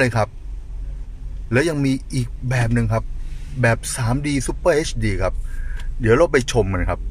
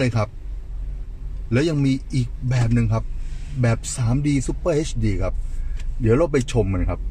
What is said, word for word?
เลยครับแล้วยังมีอีกแบบหนึ่งครับแบบ ทรี ดี Super เอช ดี ครับเดี๋ยวเราไปชมกันครับ